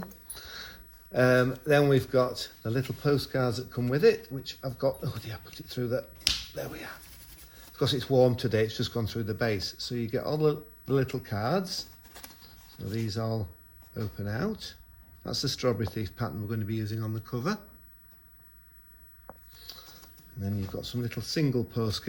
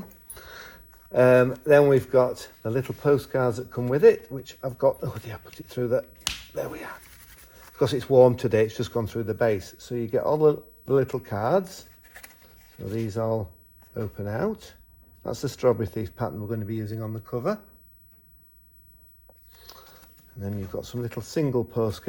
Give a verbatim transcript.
Um, then we've got the little postcards that come with it, which I've got, oh yeah, put it through that, there we are. Of course it's warm today, it's just gone through the base. So you get all the, the little cards. So these all open out. That's the Strawberry Thief pattern we're going to be using on the cover. And then you've got some little single postcards.